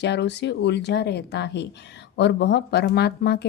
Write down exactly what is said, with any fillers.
विचारों से उलझा रहता है और वह परमात्मा के